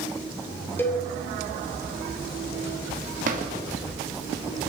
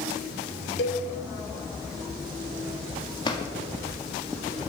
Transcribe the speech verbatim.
(no speech)